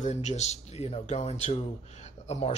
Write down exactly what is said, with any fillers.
than just, you know, going to a martial